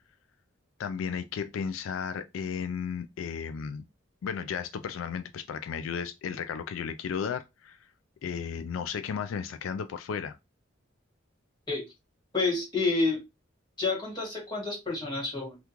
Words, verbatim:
También hay que pensar en, em, bueno, ya esto personalmente, pues para que me ayudes, el regalo que yo le quiero dar. Eh, no sé qué más se me está quedando por fuera. Eh, pues, eh, ¿ya contaste cuántas personas son?